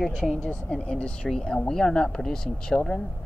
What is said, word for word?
changes in industry, and we are not producing children